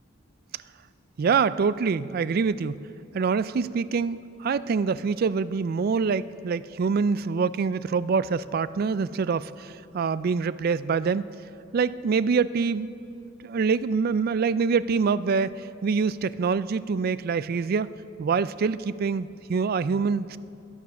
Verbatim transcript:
Yeah, totally. I agree with you. And honestly speaking, I think the future will be more like like humans working with robots as partners instead of uh, being replaced by them. Like maybe a team, like m- m- like maybe a team up where we use technology to make life easier while still keeping hu- our human